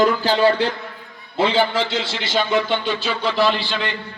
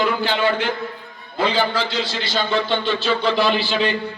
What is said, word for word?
তরুণ খেলোয়াড়দের মহিলা নজরুল সিটি সংঘ অত্যন্ত যোগ্য দল হিসেবে